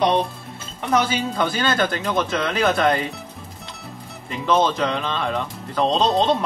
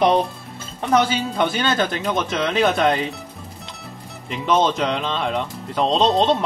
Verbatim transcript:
好，咁頭先頭先咧就整咗個醬，呢、這個就係影多個醬啦，係咯。其實我都我都唔係